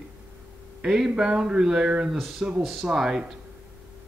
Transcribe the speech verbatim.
a boundary layer in the civil site